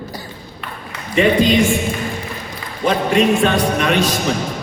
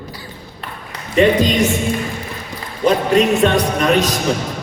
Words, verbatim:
That is what brings us nourishment.